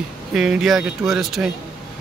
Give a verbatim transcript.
ये इंडिया के टूरिस्ट हैं।